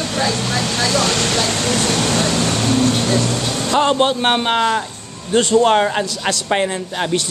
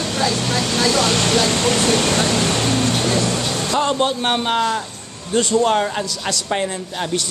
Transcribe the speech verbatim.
Price, price na yun, like wholesale price. Yes. How about, ma'am, uh, those who are aspiring uh, business